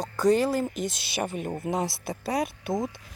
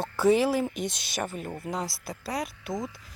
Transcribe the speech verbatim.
килим із щавлю. В нас тепер тут